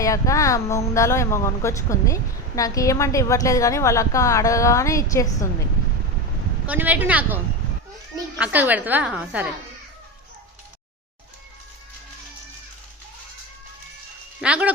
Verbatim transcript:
అయ్యాక ముందాలో ఏమో కొనుక్కొచ్చుకుంది. నాకు ఏమంటే ఇవ్వట్లేదు కానీ వాళ్ళ అక్క అడగగానే ఇచ్చేస్తుంది. కొన్ని పెట్టు, నాకు అక్కకు పెడతావా? సరే, నాకు కూడా